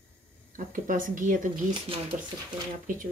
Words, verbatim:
आपके पास घी है तो घी इस्तेमाल कर सकते हैं आपकी